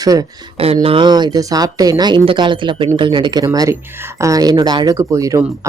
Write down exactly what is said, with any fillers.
நான் இதை சாப்பிட்டேன்னா இந்த காலத்தில் பெண்கள் நினைக்கிற மாதிரி என்னோட அழகு போயிடும்